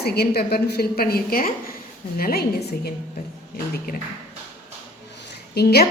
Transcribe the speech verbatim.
Second பேப்பர்னு fill பண்ணியிருக்கேன், அதனால் இங்கே செகண்ட் பேப்பர் எழுதிக்கிறேன். இங்கே